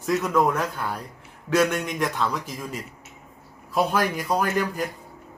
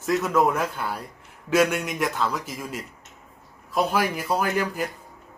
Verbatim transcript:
ซื้อคอนโดแล้วขายเดือนหนึ่งนินจะถามว่ากี่ยูนิตเขาห้อยอย่างงี้เขาห้อยเลี่ยมเพชร